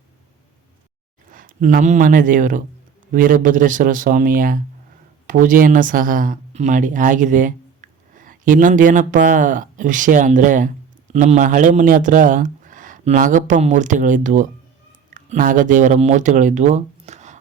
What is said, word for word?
ನಮ್ಮ ಮನೆ ದೇವರು ವೀರಭದ್ರೇಶ್ವರ ಸ್ವಾಮಿಯ ಪೂಜೆಯನ್ನು ಸಹ ಮಾಡಿ ಆಗಿದೆ. ಇನ್ನೊಂದು ಏನಪ್ಪ ವಿಷಯ ಅಂದರೆ, ನಮ್ಮ ಹಳೆ ಮನೆ ಹತ್ರ ನಾಗಪ್ಪ ಮೂರ್ತಿಗಳಿದ್ವು, ನಾಗದೇವರ ಮೂರ್ತಿಗಳಿದ್ವು.